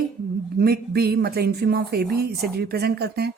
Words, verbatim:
Mid B मतलब इन्फीमा of A B इसे represent करते हैं।